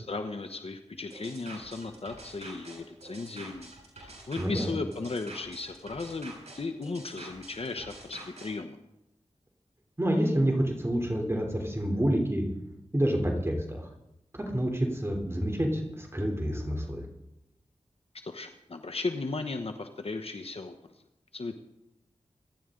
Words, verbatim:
сравнивать свои впечатления с аннотацией или рецензиями. Выписывая понравившиеся фразы, ты лучше замечаешь авторские приемы. Ну а если мне хочется лучше разбираться в символике и даже подтекстах, как научиться замечать скрытые смыслы? Что ж, обращай внимание на повторяющиеся образы, цветы,